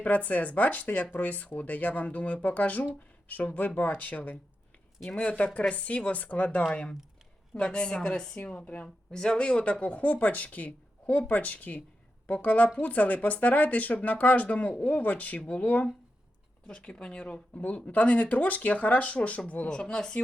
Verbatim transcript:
процес, бачите, як происходить? Я вам, думаю, покажу, щоб ви бачили. І ми отак красиво складаємо. Так само. Красиво прям. Взяли отако хопочки, хопочки, поколопуцали. Постарайтесь, щоб на кожному овочі було... Трошки паніровки. Бу... Та не, не трошки, а хорошо, щоб було. Щоб на всі